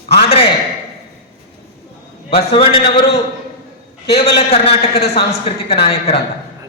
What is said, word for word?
ಆದರೆ ಬಸವಣ್ಣನವರು ಕೇವಲ ಕರ್ನಾಟಕದ ಸಾಂಸ್ಕೃತಿಕ ನಾಯಕರಲ್ಲ.